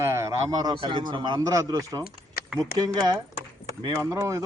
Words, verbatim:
రామారావు కలిగించడం మనందరూ అదృష్టం. ముఖ్యంగా మేమందరం